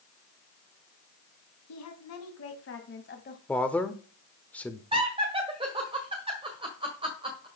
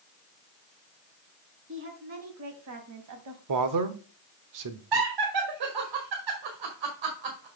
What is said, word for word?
Father, said